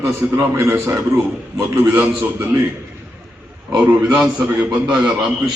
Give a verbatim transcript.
ಸಿದ್ದರಾಮಯ್ಯ ಸಾಹೇಬರು ಮೊದಲು ವಿಧಾನಸೌಧದಲ್ಲಿ ಅವರು ವಿಧಾನಸಭೆಗೆ ಬಂದಾಗ ರಾಮಕೃಷ್ಣ